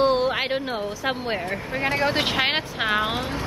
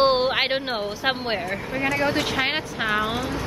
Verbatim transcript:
Oh, I don't know, somewhere. We're gonna go to Chinatown.